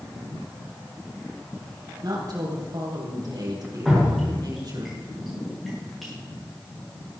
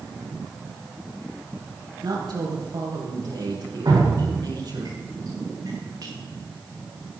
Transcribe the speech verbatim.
Not till the following day did he alter nature.